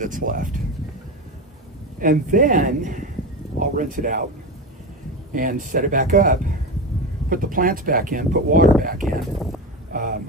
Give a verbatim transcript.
that's left. And then I'll rinse it out and set it back up, put the plants back in, put water back in. Um,